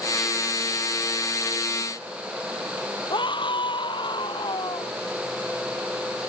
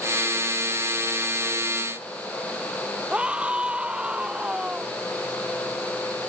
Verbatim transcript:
(no speech)